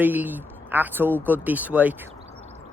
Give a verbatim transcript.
really at all good this week.